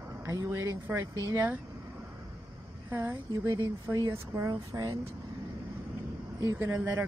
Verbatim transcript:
Are you waiting for Athena? Huh? You waiting for your squirrel friend? Are you gonna let her